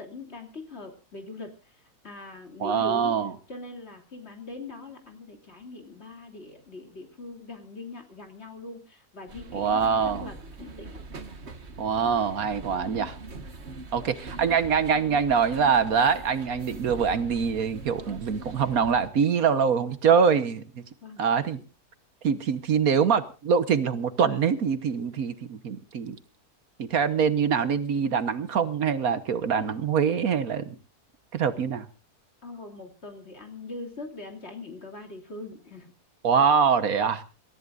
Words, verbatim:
tỉnh đang kết hợp về du lịch à, địa wow. phương, cho nên là khi mà anh đến đó là anh có thể trải nghiệm ba địa địa địa phương gần như nhau, gần nhau luôn và di chuyển wow. rất là tiện. Wow, hay quá nhỉ. Ok, anh anh anh anh anh nói là đấy, anh anh định đưa vợ anh đi kiểu mình cũng hâm nóng lại tí, lâu lâu không đi chơi. Đấy thì thì thì thì nếu mà lộ trình là một tuần ấy thì thì thì thì thì thì, thì theo em nên như nào, nên đi Đà Nẵng không hay là kiểu Đà Nẵng Huế hay là kết hợp như nào? Oh, một tuần thì anh dư sức để anh trải nghiệm cả ba địa phương. Wow, thế à?